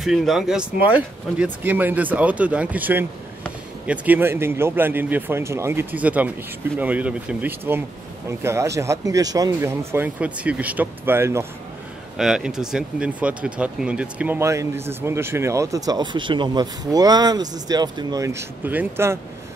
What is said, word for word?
Vielen Dank erstmal und jetzt gehen wir in das Auto, Dankeschön. Jetzt gehen wir in den Globline, den wir vorhin schon angeteasert haben. Ich spiele mir mal wieder mit dem Licht rum. Und Garage hatten wir schon. Wir haben vorhin kurz hier gestoppt, weil noch äh, Interessenten den Vortritt hatten. Und jetzt gehen wir mal in dieses wunderschöne Auto zur Auffrischung nochmal vor. Das ist der auf dem neuen Sprinter.